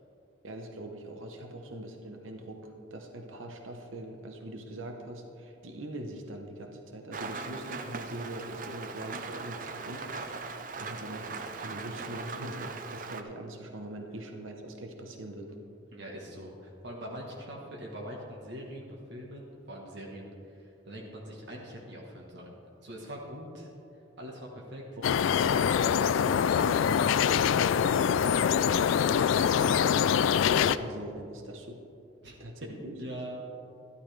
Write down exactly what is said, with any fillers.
Ja, das glaube ich auch. Also ich habe auch so ein bisschen den Eindruck, dass ein paar Staffeln, also wie du es gesagt hast, die ähneln sich dann die ganze Zeit. Also das Muster von der Serie ist immer gleich, ähnelt sich nicht. Und dann hat man auch keine Lust mehr, das Gleiche anzuschauen, weil man eh schon weiß, was gleich passieren wird. Ja, ist so. Vor allem bei manchen Staffeln, äh, bei manchen Serien oder Filmen, vor allem Serien, da denkt man sich, eigentlich hätte nie aufhören sollen. So, es war gut, alles war perfekt. Ist das so? Tatsächlich? Ja.